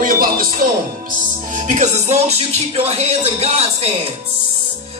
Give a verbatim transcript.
About the storms, because as long as you keep your hands in God's hands,